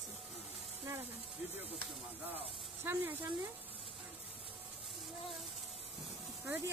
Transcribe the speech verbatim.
나라가. Video করতে মা দাও। সামনে সামনে।